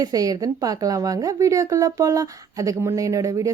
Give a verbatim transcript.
செய்யறதுன்னு பார்க்கலாம் வாங்க. வீடியோக்குள்ளே போகலாம். அதுக்கு முன்னே என்னோட வீடியோ